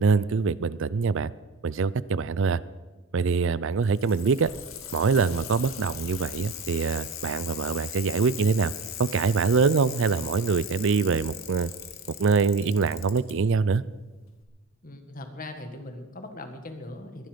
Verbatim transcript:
nên cứ việc bình tĩnh nha bạn, mình sẽ có cách cho bạn thôi à. Vậy thì, à, bạn có thể cho mình biết á, mỗi lần mà có bất đồng như vậy á, thì, à, bạn và vợ bạn sẽ giải quyết như thế nào? Có cãi vã lớn không? Hay là mỗi người sẽ đi về một, ờ, một nơi yên lặng không nói chuyện với nhau nữa? Ừm, thật ra thì tụi mình có bất đồng đi chăng nữa thì